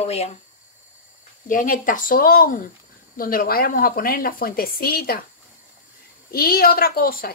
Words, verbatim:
lo vean. Ya en el tazón, donde lo vayamos a poner en la fuentecita. Y otra cosa,